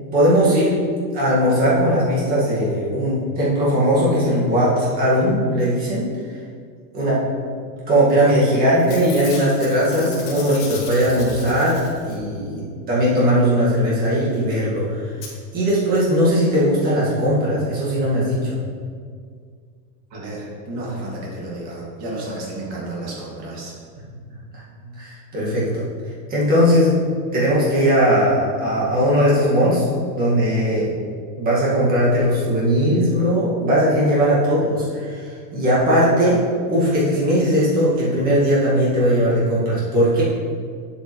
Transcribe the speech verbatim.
Podemos ir a almorzar con las vistas de un templo famoso que es el Wat Arun, le dicen, una como pirámide gigante y hay unas terrazas muy bonitas para ir a almorzar y también tomarnos una cerveza ahí y verlo. Y después, no sé si te gustan las compras, eso sí no me has dicho. A ver, no hace falta que te lo diga. Ya lo sabes que me encantan las compras. Perfecto. Entonces, tenemos que ir a, a, a uno de estos malls donde vas a comprarte los souvenirs, bro. Vas a querer llevar a todos. Y aparte, uff, es que si me dices esto, el primer día también te voy a llevar de compras. ¿Por qué?